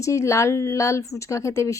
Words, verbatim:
যে লাল লাল ফুচকা খেতে বেশি